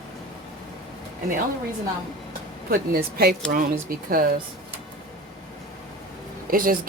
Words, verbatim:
And the only reason I'm putting this paper on is because it's just